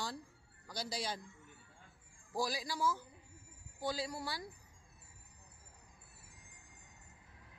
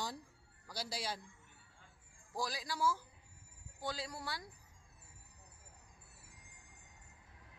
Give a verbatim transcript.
Maganda yan. Puli na mo. Puli mo man.